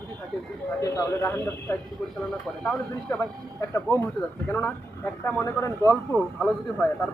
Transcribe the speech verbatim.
যদি থাকে থাকে তাহলে রাহান রাফি সাইড যদি পরিচালনা করে তাহলে জিনিসটা ভাই একটা বোম হতে যাচ্ছে। কেননা একটা মনে করেন গল্প ভালো যদি হয় তার